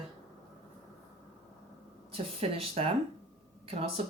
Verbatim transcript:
to finish them. You can also